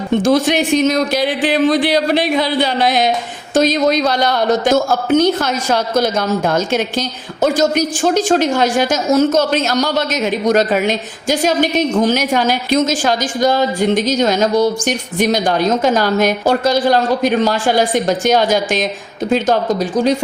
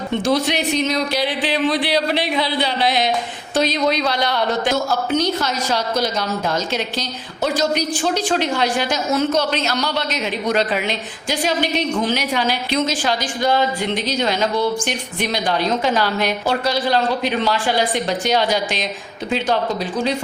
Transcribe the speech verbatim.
दूसरे सीन में वो कह रहे थे मुझे अपने घर जाना है, तो ये वही वाला हाल होता है। तो अपनी ख्वाहिशात को लगाम डाल के रखें और जो अपनी छोटी छोटी ख्वाहिशात हैं उनको अपनी अम्मा अब्बा के घर ही पूरा कर लें। जैसे आपने कहीं घूमने जाना है, क्योंकि शादीशुदा जिंदगी जो है ना वो सिर्फ जिम्मेदारियों का नाम है, और कल कल को फिर माशाल्लाह से बच्चे आ जाते हैं तो फिर तो आपको बिल्कुल भी